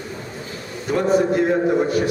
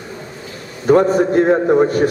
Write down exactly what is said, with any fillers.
двадцать девятого числа